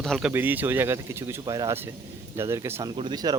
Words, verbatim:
হালকা বেরিয়েছে ওই জায়গাতে কিছু কিছু পায়রা আছে যাদেরকে স্নান করে দিয়েছে।